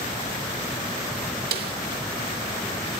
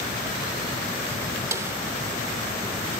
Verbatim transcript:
(no speech)